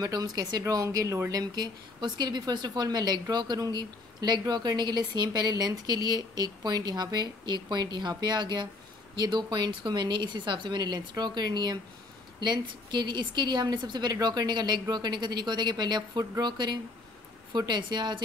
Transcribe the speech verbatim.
Atoms कैसे draw होंगे lower limb के, उसके लिए भी फर्स्ट ऑफ ऑल मैं लेग ड्रॉ करूँगी। लेग ड्रॉ करने के लिए सेम पहले लेंथ के लिए एक पॉइंट यहाँ पे, एक पॉइंट यहाँ पे आ गया। ये दो पॉइंट्स को मैंने इस हिसाब से मैंने लेंथ ड्रॉ करनी है। लेंथ के लिए इसके लिए हमने सबसे पहले ड्रॉ करने का लेग ड्रॉ करने का तरीका होता है कि पहले आप फुट ड्रॉ करें, फुट ऐसे आ जाए